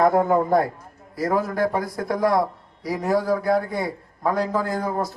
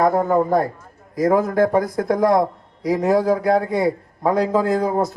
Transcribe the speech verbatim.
ఆదరణలో ఉన్నాయి. ఈ రోజు ఉండే పరిస్థితుల్లో ఈ నియోజకవర్గానికి మళ్ళీ ఇంకో నియోజకవర్గం